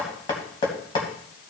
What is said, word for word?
(no speech)